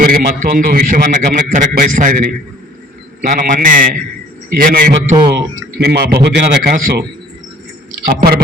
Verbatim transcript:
ಇವರಿಗೆ ಮತ್ತೊಂದು ವಿಷಯವನ್ನು ಗಮನಕ್ಕೆ ತರಕ್ಕೆ ಬಯಸ್ತಾ ಇದ್ದೀನಿ. ನಾನು ಮೊನ್ನೆ ಏನು ಇವತ್ತು ನಿಮ್ಮ ಬಹುದಿನದ ಕನಸು ಅಪ್ಪರ್